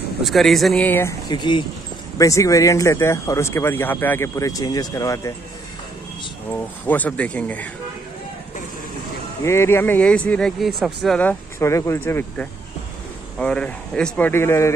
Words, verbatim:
उसका रीज़न यही है क्योंकि बेसिक वेरिएंट लेते हैं और उसके बाद यहाँ पे आके पूरे चेंजेस करवाते हैं। सो वो सब देखेंगे। ये एरिया में यही सीन है कि सबसे ज़्यादा छोले कुलचे बिकते हैं और इस पर्टिकुलर